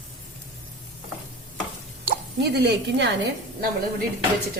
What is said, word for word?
ഇനി ഇതിലേക്ക് ഞാന് നമ്മൾ ഇവിടെ എടുത്തു വെച്ചിട്ടുണ്ട്